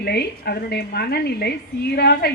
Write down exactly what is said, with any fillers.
அதனுடைய மனநிலை சீராக